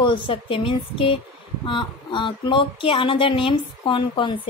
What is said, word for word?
बोल सकते हैं, मीन्स कि क्लॉक के अनदर नेम्स कौन कौन से